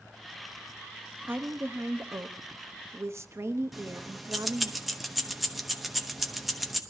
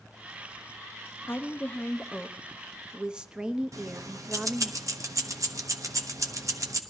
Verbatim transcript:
Hiding behind the oak, with straining ear and throbbing